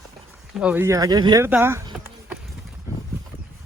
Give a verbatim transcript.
ਲਓ ਜੀ ਆ ਗਏ ਫੇਰ ਤਾਂ